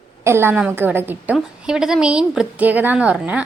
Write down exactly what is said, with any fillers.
എല്ലാം നമുക്കിവിടെ കിട്ടും. ഇവിടുത്തെ മെയിൻ പ്രത്യേകത എന്ന് പറഞ്ഞാൽ